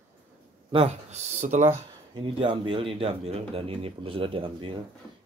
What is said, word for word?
Nah, setelah ini diambil, ini diambil dan ini pun sudah diambil,